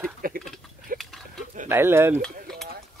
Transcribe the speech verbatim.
Đẩy lên.